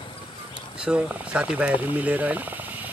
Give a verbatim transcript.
सो साथीभाइहरू मिलेर हैन